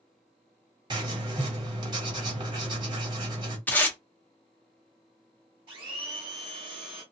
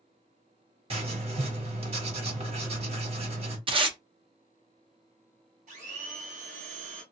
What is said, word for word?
(no speech)